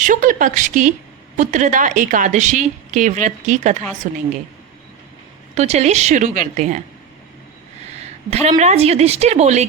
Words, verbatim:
शुक्ल पक्ष की पुत्रदा एकादशी के व्रत की कथा सुनेंगे। तो चलिए शुरू करते हैं। धर्मराज युधिष्ठिर बोले